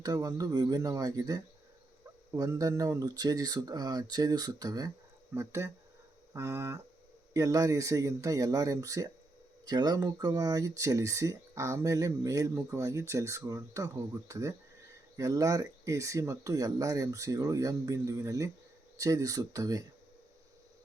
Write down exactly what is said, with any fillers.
ಒಂದು ವಿಭಿನ್ನವಾಗಿದೆ, ಒಂದನ್ನು ಒಂದು ಛೇದಿಸು ಛೇದಿಸುತ್ತವೆ ಮತ್ತು L R A ಸಿಗಿಂತ L R M C ಕೆಳಮುಖವಾಗಿ ಚಲಿಸಿ ಆಮೇಲೆ ಮೇಲ್ಮುಖವಾಗಿ ಚಲಿಸಿಕೊಳ್ಳುತ್ತಾ ಹೋಗುತ್ತದೆ. ಎಲ್ ಆರ್ ಎ ಸಿ ಮತ್ತು ಎಲ್ ಆರ್ ಎಮ್ ಸಿಗಳು ಎಂ ಬಿಂದುವಿನಲ್ಲಿ ಛೇದಿಸುತ್ತವೆ.